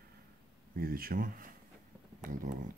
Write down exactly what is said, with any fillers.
Vidjet ćemo.